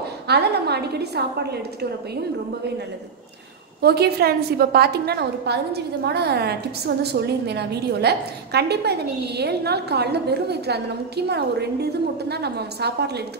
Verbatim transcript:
அதை நம்ம அடிக்கடி சாப்பாட்டில் எடுத்துகிட்டு வரப்பையும் ரொம்பவே நல்லது. ஓகே ஃப்ரெண்ட்ஸ், இப்போ பார்த்தீங்கன்னா நான் ஒரு பதினஞ்சு விதமான டிப்ஸ் வந்து சொல்லியிருந்தேன் நான் வீடியோவில். கண்டிப்பாக இதை நீங்கள் ஏழு நாள் காலையில் வெறும் வயிற்றில் அந்த முக்கியமாக ஒரு ரெண்டு இது மட்டும்தான் நம்ம சாப்பாட்டில் எடுத்து